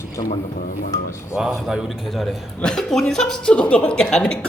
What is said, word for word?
직접 만든 거 얼마나 맛있어? 와, 나 요리 개 잘해. 본인 삼십 초 정도밖에 안 했거든.